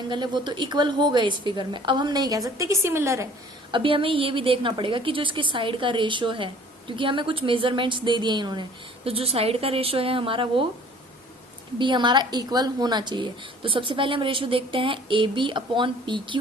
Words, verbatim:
Angle है वो तो इक्वल हो गए इस फिगर में। अब हम नहीं कह सकते कि सिमिलर है, अभी हमें ये भी देखना पड़ेगा कि जो इसकी साइड का रेशियो है, क्योंकि हमें कुछ मेजरमेंट्स दे दिए इन्होंने, तो जो साइड का रेशियो है हमारा वो भी हमारा इक्वल होना चाहिए। तो सबसे पहले हम रेशियो देखते हैं A B upon P Q.